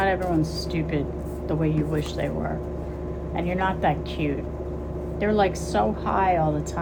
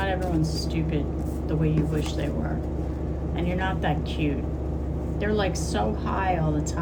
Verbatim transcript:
Not everyone's stupid the way you wish they were. And you're not that cute. They're like so high all the time.